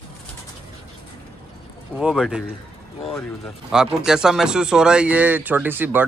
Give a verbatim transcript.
वो बैठी हुई वो और उधर। आपको कैसा महसूस हो रहा है ये छोटी सी बर्ड